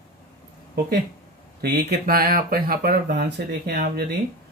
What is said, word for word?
okay, तो ये कितना है आपका यहाँ पर, ध्यान से देखें आप यदि